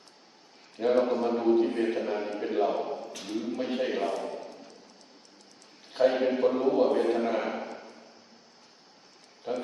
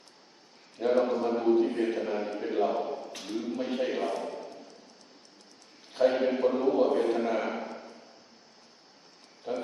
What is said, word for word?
แล้วเราก็มาดูที่เวทนานี้เป็นเราหรือไม่ใช่เราใครเป็นคนรู้ว่าเวทนา